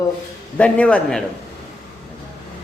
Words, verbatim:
धन्यवाद मॅडम.